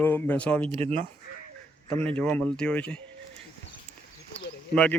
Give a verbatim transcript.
તો ભેંસો આવી જ રીતના તમને જોવા મળતી હોય છે. બાકી